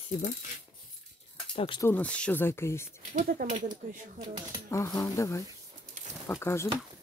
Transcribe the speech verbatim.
Спасибо. Так, что у нас еще, зайка, есть? Вот эта моделька еще хорошая. Ага, давай покажем.